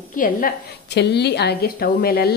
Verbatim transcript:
ಅಕ್ಕಿ ಎಲ್ಲ ಚೆಲ್ಲಿ ಆಗಿ ಸ್ಟವ್ ಮೇಲೆಲ್ಲ